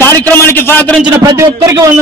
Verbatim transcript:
కార్యక్రమానికి సహకరించిన ప్రతి ఒక్కరికి